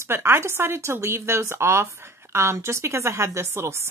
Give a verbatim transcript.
but I decided to leave those off um, just because I had this little